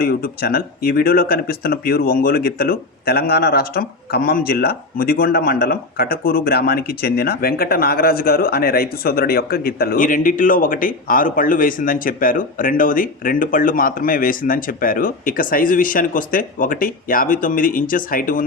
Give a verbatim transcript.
YouTube channel. ఈ వీడియోలో కనిపిస్తున్న ప్యూర్ ఒంగోలు గిత్తలు తెలంగాణ రాష్ట్రం ఖమ్మం జిల్లా ముదిగొండ మండలం కటకూరు గ్రామానికి చెందిన వెంకట నాగరాజు గారు అనే రైతు సోదరుడి యొక్క గిత్తలు. ఈ రెండిటిలో ఒకటి ఆరు పళ్ళు వేసిందని చెప్పారు, రెండవది రెండు పళ్ళు మాత్రమే వేసిందని చెప్పారు. ఇక సైజు విషయానికి వస్తే ఒకటి యాభై తొమ్మిది ఇంచెస్ హైట్ ఉంది.